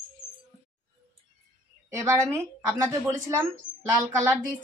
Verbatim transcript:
এবার আমি আপনাদের বলেছিলাম লাল কালার দিয়েছি।